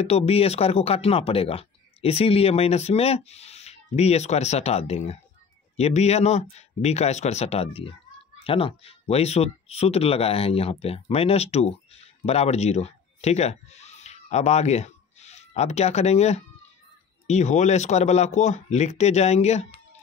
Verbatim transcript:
तो B square को काटना पड़ेगा, इसीलिए माइनस में बी स्क्वायर सटा देंगे। ये बी है ना, बी का स्क्वायर सटा दिए, है ना, वही सूत्र लगाए हैं यहाँ पे, माइनस टू बराबर जीरो। ठीक है, अब आगे अब क्या करेंगे, ई होल स्क्वायर वाला को लिखते जाएंगे